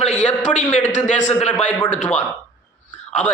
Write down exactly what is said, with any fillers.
எப்படியும் எடுத்து தேசத்தில் பயன்படுத்துவார். அவர்